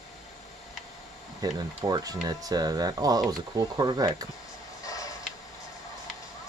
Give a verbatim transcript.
Bit unfortunate uh, that... Oh, that was a cool Corvette.